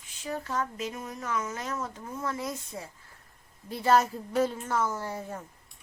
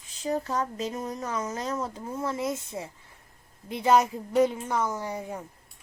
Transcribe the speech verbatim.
Şaka benim oyunu anlayamadım ama neyse. Bir dahaki bölümde anlayacağım.